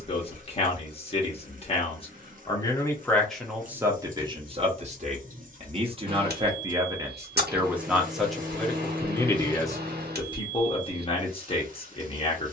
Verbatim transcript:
those of counties, cities, and towns, are merely fractional subdivisions of the state, and these do not affect the evidence that there was not such a political community as the people of the United States in the aggregate.